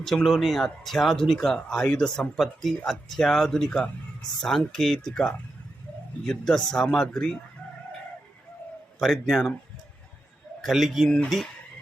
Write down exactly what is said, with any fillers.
ప్రపంచంలోనే అత్యాధునిక ఆయుధ సంపత్తి, అత్యాధునిక సాంకేతిక యుద్ధ సామాగ్రి పరిజ్ఞానం కలిగింది